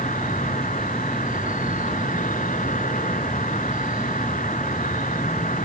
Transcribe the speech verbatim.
(no speech)